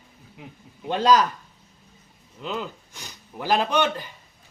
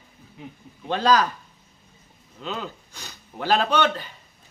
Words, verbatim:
Wala. Hmm. Wala na pod.